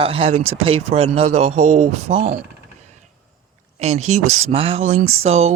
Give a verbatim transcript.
having to pay for another whole phone. And he was smiling so